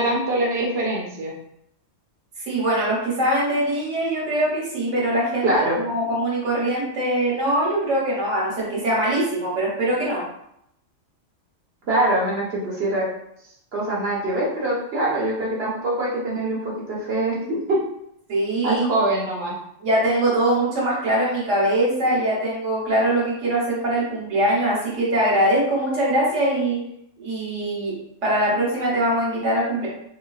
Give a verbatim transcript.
tanto le ve diferencia. Sí, bueno, los que saben de D J yo creo que sí, pero la gente Claro. como común y corriente no, yo creo que no, a no ser que sea malísimo, pero espero que no. Claro, a menos que pusiera cosas nada que ver, pero claro, yo creo que tampoco hay que tenerle un poquito de fe al Sí, joven nomás. ya tengo todo mucho más claro en mi cabeza, ya tengo claro lo que quiero hacer para el cumpleaños, así que te agradezco, muchas gracias y, y para la próxima te vamos a invitar al cumpleaños.